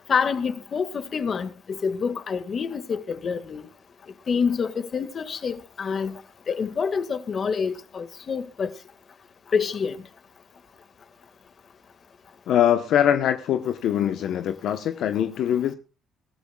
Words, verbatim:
Fahrenheit four fifty-one is a book I revisit regularly. The themes of censorship and the importance of knowledge are so pres- prescient. Uh, Fahrenheit four fifty-one is another classic I need to revisit.